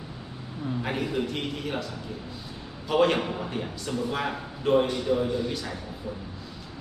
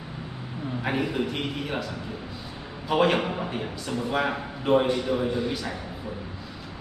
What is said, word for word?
อันนี้คือที่ที่เราสังเกตเพราะว่าอย่างปกติสมมติว่าโดยโดยโดยวิสัยของคน